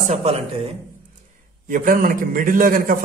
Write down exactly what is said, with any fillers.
చెప్పాలంటే ఎప్పుడైనా మనకి మిడిల్లో కనుక